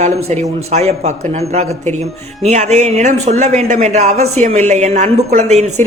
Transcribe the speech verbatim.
சரி, உன் சாயப்பாக்கு நன்றாக தெரியும். நீ அதை என்னிடம் சொல்ல வேண்டும் என்ற அவசியம் இல்லை. என் அன்பு குழந்தையின் சிறு